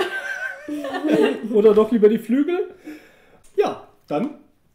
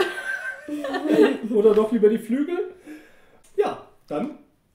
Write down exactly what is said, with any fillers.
Oder doch lieber die Flügel? Ja, dann